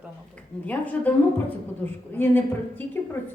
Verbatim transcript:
Я вже давно про цю подушку. І не про, тільки про цю.